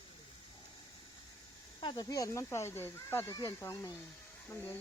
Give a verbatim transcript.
ป้าตะเพียนมันใส่เด็ดป้าตะเพียนสองเมย์มันเหลือ